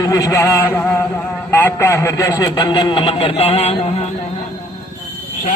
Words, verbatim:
आपका हृदय से बंधन नमन करता हूँ।